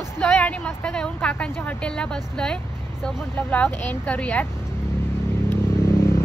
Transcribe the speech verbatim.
बसलोय आणि मस्त घेऊन काकांच्या हॉटेलला बसलोय. सो म्हटलं ब्लॉग एंड करूयात.